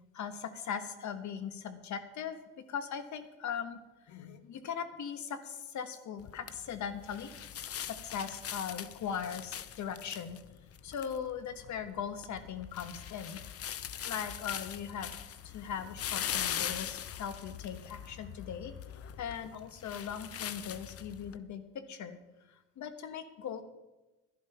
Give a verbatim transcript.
uh, success uh, being subjective, because I think um, you cannot be successful accidentally. Success uh, requires direction. So that's where goal setting comes in. Like uh, you have to have short-term goals help you take action today, and also long-term goals give you the big picture. But to make goal